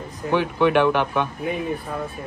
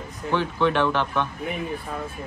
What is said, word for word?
कोई कोई डाउट आपका? नहीं नहीं सारा सही।